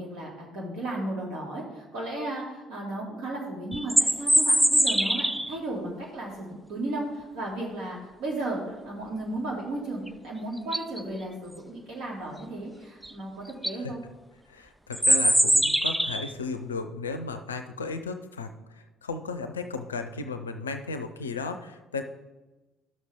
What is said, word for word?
là cầm cái làn màu đỏ đỏ ấy, có lẽ à, nó cũng khá là phổ biến, nhưng mà tại sao các bạn bây giờ nó lại thay đổi bằng cách là sử dụng túi ni lông, và việc là bây giờ à, mọi người muốn bảo vệ môi trường lại muốn quay trở về là sử dụng những cái làn đỏ như thế, nó có thực tế hay không? Thực ra là cũng có thể sử dụng được nếu mà ai cũng có ý thức và không có cảm thấy cồng kềnh khi mà mình mang theo một cái gì đó. Tại